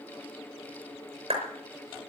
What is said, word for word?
(no speech)